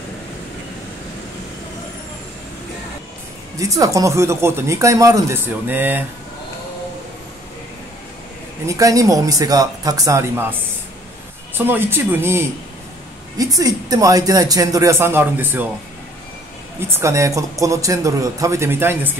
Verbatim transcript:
実はこのフードコートにかいもあるんですよね。にかいにもお店がたくさんあります。その一部にいつ行っても開いてないチェンドル屋さんがあるんですよ。いつかねこの、このチェンドル食べてみたいんですけど